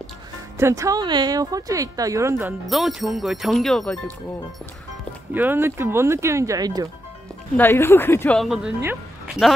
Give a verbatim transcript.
전 처음에 호주에 있다 이런데 너무 좋은 거예요. 정겨워가지고. 이런 느낌 뭔 느낌인지 알죠? 나 이런 거 좋아하거든요? 나